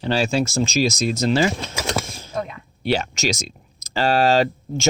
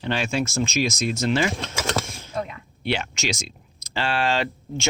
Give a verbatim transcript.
And I think some chia seeds in there. Oh, yeah. Yeah, chia seed. Uh,